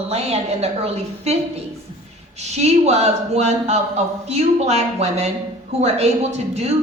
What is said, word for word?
land in the early fifties. She was one of a few black women who were able to do